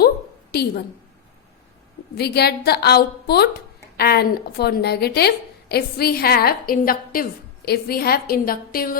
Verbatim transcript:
T one. We get the output, and for negative, if we have inductive, if we have inductive